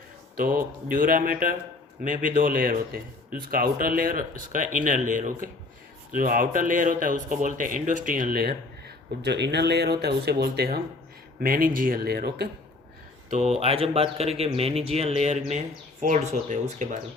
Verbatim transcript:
तो ड्यूरामीटर में भी दो लेयर होते हैं, उसका आउटर लेयर, इसका इनर लेयर। ओके, जो आउटर लेयर होता है उसको बोलते हैं एंडोस्टियन लेयर, और जो इनर लेयर होता है उसे बोलते हैं हम मेनिंजियल लेयर। ओके, तो आज हम बात करेंगे मेनिंजियल लेयर में फोल्ड्स होते हैं उसके बारे में।